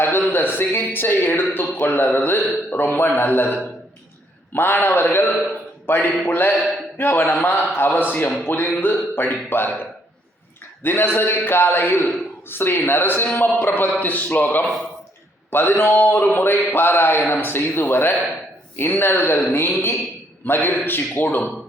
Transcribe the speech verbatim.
தகுந்த சிகிச்சை எடுத்துக்கொள்வது ரொம்ப நல்லது. மாணவர்கள் படிப்புல கவனமாக அவசியம் புரிந்து படிப்பார்கள். தினசரி காலையில் ஸ்ரீ நரசிம்ம பிரபத்தி ஸ்லோகம் பதினோரு முறை பாராயணம் செய்து வர இன்னல்கள் நீங்கி மகிழ்ச்சி கூடும்.